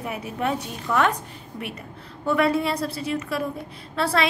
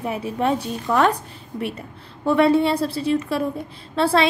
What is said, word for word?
Divided by ji cos beta, वो value यहाँ substitute करोगे। Now sine